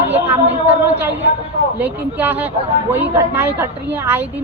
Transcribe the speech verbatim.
ये काम नहीं करना चाहिए, लेकिन क्या है वही घटनाएं घट रही हैं आए दिन।